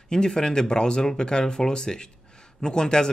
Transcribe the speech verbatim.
indiferent de browserul pe care îl folosești. Nu contează